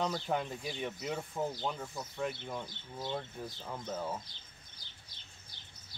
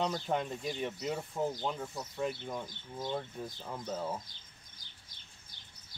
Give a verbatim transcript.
Summertime, they give you a beautiful, wonderful, fragrant, gorgeous umbel.